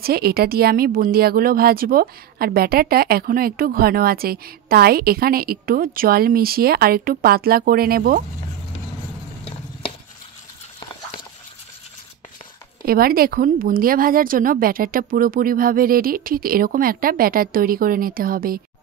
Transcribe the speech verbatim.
এটা দিয়ে আমি বুন্দিয়াগুলো ভাজবো। আর ব্যাটারটা এখনো একটু ঘন আছে, তাই এখানে একটু জল মিশিয়ে আর একটু পাতলা করে নেব। এবার দেখুন বুন্দিয়া ভাজার জন্য ব্যাটারটা পুরোপুরিভাবে রেডি। ঠিক এরকম একটা ব্যাটার তৈরি করে নিতে হবে।